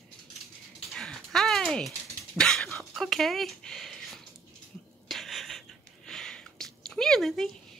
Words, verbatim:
Hi. Okay. Come here, Lily.